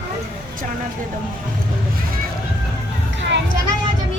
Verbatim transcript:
चाना दे दो मम्मा को बोल दो। चाना या जमीन